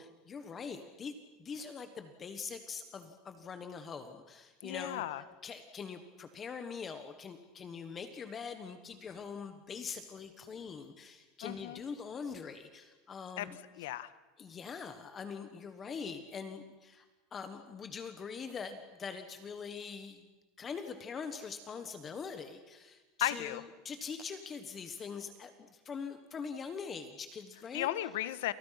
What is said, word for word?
You're right. The these are like the basics of of running a home. You know, Yeah. can, can you prepare a meal? Can can you make your bed and keep your home basically clean? Can you Mhm. do laundry? Um, Abs yeah. yeah, I mean, you're right. And um, would you agree that that it's really kind of the parents' responsibility I do. to to teach your kids these things at, from from a young age? Kids, The right? only reason